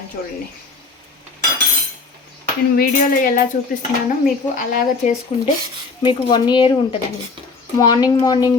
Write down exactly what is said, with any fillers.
చూడండి నేను వీడియోలో ఎలా చూపిస్తున్నానో మీకు అలాగ చేసుకుంటే మీకు వన్ ఇయర్ ఉంటుందండి. Morning morning